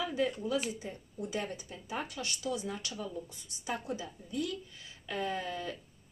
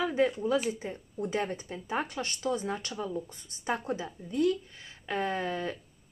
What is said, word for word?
Ovdje ulazite u devet pentakla, što označava luksus. Tako da vi e,